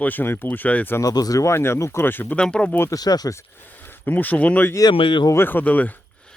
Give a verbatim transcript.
заточений, виходить, на дозрівання. Ну, коротше, будемо пробувати ще щось. Тому що воно є, ми його виходили.